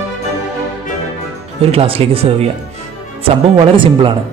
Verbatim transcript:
ഒരു ഗ്ലാസ്സിലേക്ക് സെർവ് ചെയ്യാം. സംഭവം വളരെ സിമ്പിളാണ്.